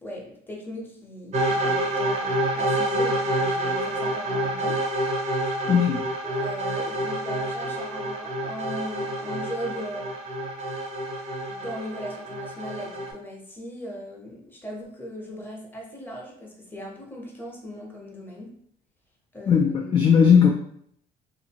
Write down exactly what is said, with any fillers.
Ouais, technique qui assez OK. Et heu, donc bah, je cherche un un un job, heu, dans les relations internationales, la diplomatie. Hem, je t'avoue que je brasse assez large parce que c'est un peu compliqué en ce moment comme domaine. Oui, bah, Hem j'imagine que